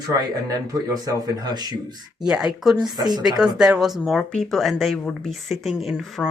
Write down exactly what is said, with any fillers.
try and then put yourself in her shoes. Yeah, I couldn't That's see the because there was more people and they would be sitting in front.